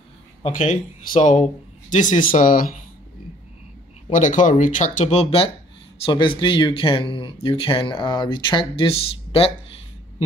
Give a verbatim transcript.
Okay, so this is a what I call a retractable bed. So basically you can you can uh, retract this bed